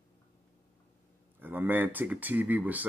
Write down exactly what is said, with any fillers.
As my man Ticket T V was saying.